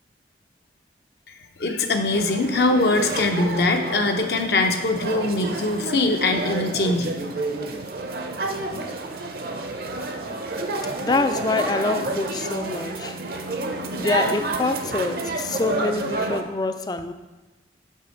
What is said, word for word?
It's amazing how words can do that. Uh, they can transport you, make you feel, and even change you. That's why I love books so much. They are a portal to so many different worlds and